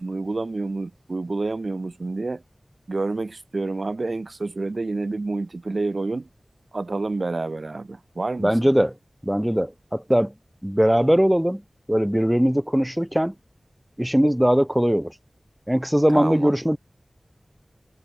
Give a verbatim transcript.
uygulamıyor mu, uygulayamıyor musun diye görmek istiyorum abi. En kısa sürede yine bir multiplayer oyun atalım beraber abi. Var mısın? Bence de. Bence de. Hatta beraber olalım. Böyle birbirimizle konuşurken işimiz daha da kolay olur. En kısa zamanda Tamam. görüşmek